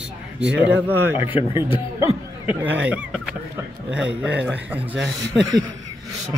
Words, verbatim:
You hear so that, boy? I can read them. Right. Right, yeah, exactly.